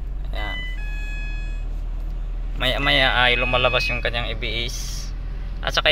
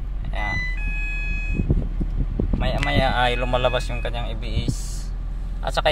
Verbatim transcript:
Ayan. Maya maya ay lumalabas yung kanyang I B S. At saka